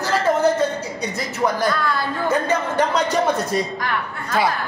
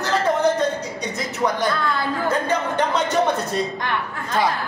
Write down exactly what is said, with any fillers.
da wani kirjinki wallahi dan dan ma ke mace ce ta